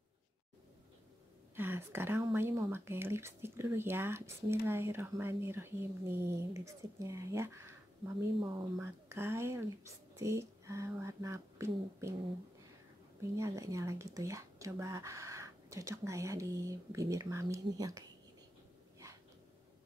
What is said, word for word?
Nah, sekarang Umanya mau pakai lipstick dulu ya. Bismillahirrohmanirrohim. Nih lipsticknya ya. Mami mau pakai lipstick uh, warna pink pink. Pinknya agak nyala gitu ya. Coba cocok nggak ya di bibir Mami nih yang kayak gini ya.